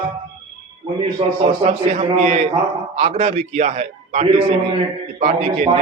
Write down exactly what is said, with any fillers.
और सबसे हम ये आग्रह भी किया है पार्टी से भी, पार्टी के